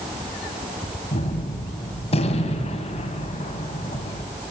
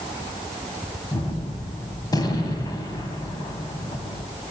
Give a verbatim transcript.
(no speech)